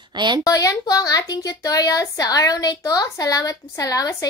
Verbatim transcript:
Ayan. So, yan po ang ating tutorial sa araw na ito. Salamat, salamat sa